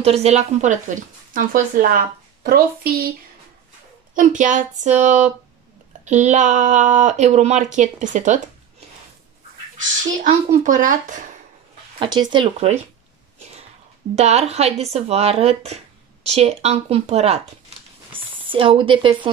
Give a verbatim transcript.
întârziat la cumpărături. Am fost la Profi, în piață, la Euromarket, peste tot. Și am cumpărat aceste lucruri. Dar haideți să vă arăt ce am cumpărat. Se aude pe fund